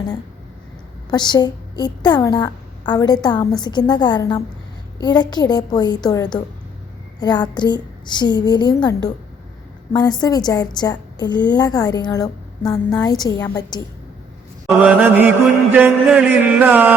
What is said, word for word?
പക്ഷേ ഇത്തവണ അവിടെ താമസിക്കുന്ന കാരണം ഇടയ്ക്കിടെ പോയി തൊഴുതു. രാത്രി ശീവേലിയും കണ്ടു. മനസ്സ് വിചാരിച്ച എല്ലാ കാര്യങ്ങളും നന്നായി ചെയ്യാൻ പറ്റി.